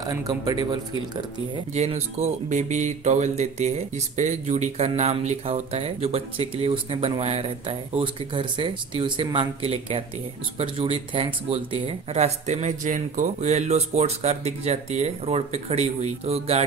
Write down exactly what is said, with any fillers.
Uncomfortable feel करती है। जेन उसको बेबी टॉवेल देती है जिसपे जूडी का नाम लिखा होता है जो बच्चे के लिए उसने बनवाया रहता है। वो उसके घर से स्टीव से मांग के लेके आती है। उस पर जूडी थैंक्स बोलती है। रास्ते में जेन को येलो स्पोर्ट्स कार दिख जाती है रोड पे खड़ी हुई, तो गाड़ी